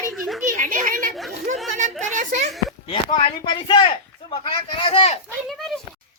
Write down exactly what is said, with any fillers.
જિંદગી હેડે હેડે મહેનત કરે છે એ તો આલી પડી છે શું બખડા કરે છે આલી પડી છે